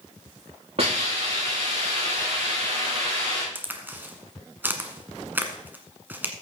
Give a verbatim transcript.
(no speech)